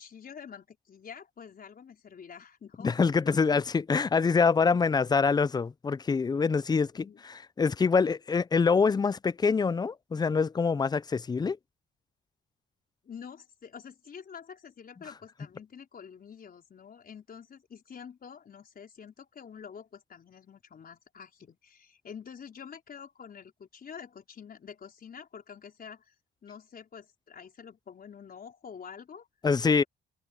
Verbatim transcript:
cuchillo de mantequilla, pues de algo me servirá, ¿no? Es que te, así, así sea para amenazar al oso, porque bueno, sí, es que Sí. es que igual eh, eh, el lobo es más pequeño, ¿no? O sea, no es como más accesible. No sé, o sea, sí es más accesible, pero pues también tiene colmillos, ¿no? Entonces, y siento, no sé, siento que un lobo pues también es mucho más ágil. Entonces yo me quedo con el cuchillo de cochina, de cocina, porque aunque sea, no sé, pues ahí se lo pongo en un ojo o algo. Sí,